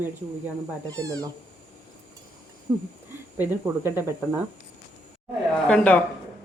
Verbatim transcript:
മേടിച്ച് കുടിക്കാനൊന്നും പറ്റത്തില്ലല്ലോ. അപ്പം ഇതിന് കൊടുക്കട്ടെ പെട്ടെന്ന്. കണ്ടോ